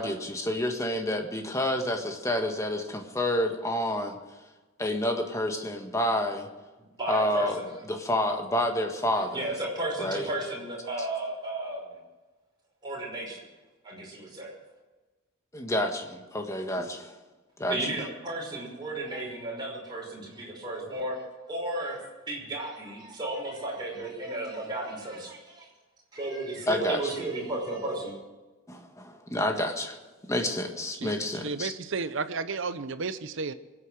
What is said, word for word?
get you. So you're saying that because that's a status that is conferred on another person by, by uh, person. the fa- by their father. Yeah, it's a person right? to person uh, uh, ordination, I guess you would say. Gotcha. Okay, gotcha. Gotcha. So you need a person ordinating another person to be the firstborn or begotten, so almost like a, in a begotten sense. So it's I got you. Be person to person. No, I got you. Makes sense. Makes sense. So you basically say, I, I get argument. You're basically saying